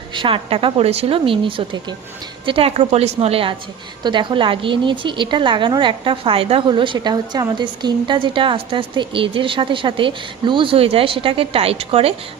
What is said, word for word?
ষাট টাকা পড়েছিল মিনিসো থেকে, যেটা অ্যাক্রোপলিস মলে আছে। তো দেখো লাগিয়ে নিয়েছি। এটা লাগানোর একটা ফায়দা হলো, সেটা হচ্ছে আমাদের স্কিনটা যেটা আস্তে আস্তে এজের সাথে সাথে লুজ হয়ে যায় সেটাকে টাইট করে,